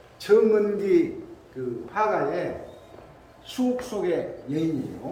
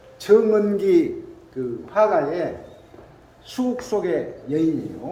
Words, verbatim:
정은기 그 화가의 수국 속의 여인이에요.